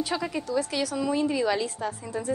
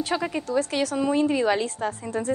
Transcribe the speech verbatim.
choca que tú ves que ellos son muy individualistas, entonces